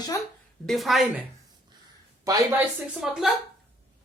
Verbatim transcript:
Define है। Pi by six मतलब